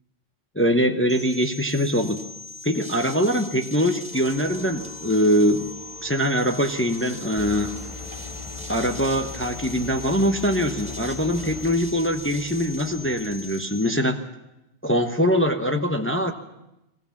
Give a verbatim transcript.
Öyle öyle bir geçmişimiz oldu. Peki arabaların teknolojik yönlerinden e, sen hani araba şeyinden e, araba takibinden falan hoşlanıyorsun. Arabanın teknolojik olarak gelişimini nasıl değerlendiriyorsun? Mesela konfor olarak arabada ne var?